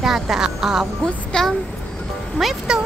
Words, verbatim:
пятое августа. Мы в